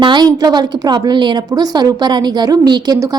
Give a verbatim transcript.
నా ఇంట్లో వాళ్ళకి ప్రాబ్లం లేనప్పుడు స్వరూపరాణి గారు మీకెందుకు